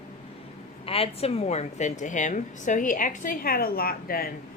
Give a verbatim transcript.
add some warmth into him. So he actually had a lot done